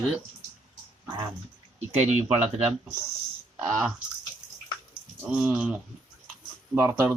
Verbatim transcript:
ഈ കരിവീപ്പള്ളത്തിലെ വറുത്തെടുത്ത്